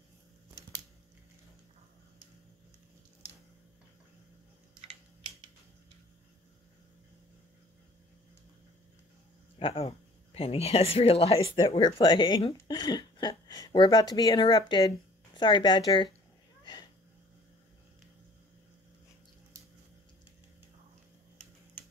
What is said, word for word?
Uh-oh, Penny has realized that we're playing. We're about to be interrupted. Sorry, Badger.